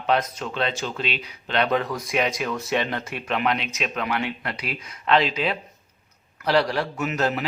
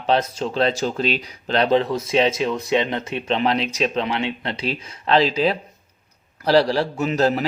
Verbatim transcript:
pass છોકરા છોકરી બરાબર હોશિયાર છે હોશિયાર નથી, પ્રમાણિક છે પ્રમાણિક નથી, આ રીતે અલગ અલગ ગુણધર્મને